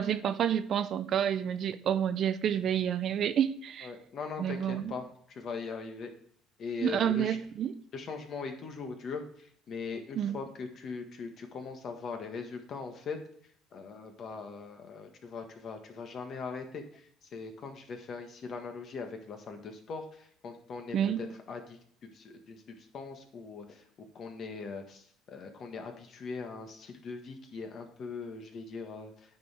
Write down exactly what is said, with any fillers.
aussi, parfois, j'y pense encore et je me dis: «Oh mon Dieu, est-ce que je vais y arriver?» Ouais. Non, non, Mais t'inquiète bon. pas, tu vas y arriver. Et euh, Ah, le, ch- merci. le changement est toujours dur, mais une fois Mmh. que tu, tu, tu commences à voir les résultats, en fait, euh, bah, tu vas, tu vas, tu vas jamais arrêter. C'est comme je vais faire ici l'analogie avec la salle de sport. Quand on est Oui. peut-être addict d'une su- d'une substance ou, ou qu'on est, euh, euh, qu'on est habitué à un style de vie qui est un peu, je vais dire, euh,